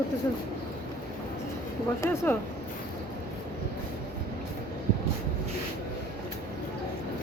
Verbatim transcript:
বসে আছো?